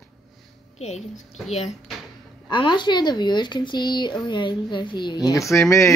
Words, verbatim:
Okay, you can see, yeah. I'm not sure the viewers can see. Oh yeah, you can see you. Yeah. You can see me.